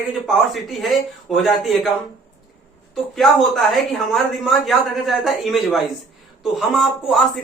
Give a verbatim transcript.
जो power city है हो जाती है कम। तो क्या होता है कि हमारा दिमाग याद रखना चाहता है इमेज वाइज। तो हम आपको आज